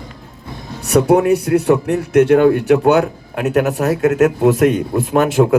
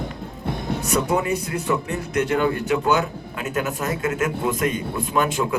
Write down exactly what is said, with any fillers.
सपोनी श्री स्वप्नील तेजराव इज्जपवार आणि त्यांना सहाय्य करीत आहेत भोसई उस्मान शौकत